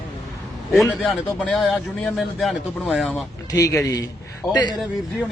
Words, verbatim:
ਇਹ ਲੁਧਿਆਣੇ ਤੋਂ ਬਣਿਆ ਹੋਇਆ, ਜੂਨੀਅਰ ਨੇ ਲੁਧਿਆਣੇ ਤੋਂ ਬਣਵਾਇਆ ਵਾ। ਠੀਕ ਹੈ ਜੀ। ਤੇ ਮੇਰੇ ਵੀਰ ਜੀ